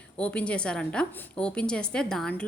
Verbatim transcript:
Open చేశారంట. Open చేస్తే దాంట్లో